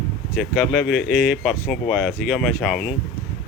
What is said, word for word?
Check ਕਰ ਲਿਆ ਵੀਰੇ। ਇਹ ਪਰਸੋਂ ਪਵਾਇਆ ਸੀਗਾ ਮੈਂ ਸ਼ਾਮ ਨੂੰ,